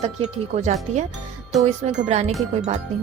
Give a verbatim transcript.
तक ये ठीक हो जाती है, तो इसमें घबराने की कोई बात नहीं।